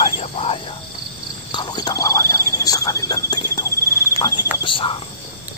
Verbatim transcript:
Bahaya-bahaya kalau kita ngelawan yang ini sekali lentik itu anginnya besar.